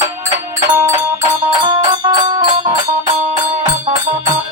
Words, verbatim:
(no speech)